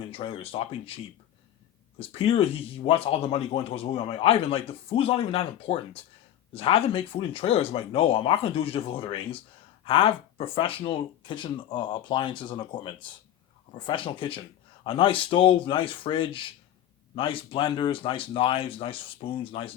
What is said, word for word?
in trailers. Stop being cheap. Because Peter, he, he wants all the money going towards the movie. I'm like, Ivan, like, the food's not even that important. Just have them make food in trailers. I'm like, no, I'm not going to do what you did for Lord of the Rings. Have professional kitchen uh, appliances and equipment. A professional kitchen. A nice stove, nice fridge, nice blenders, nice knives, nice spoons, nice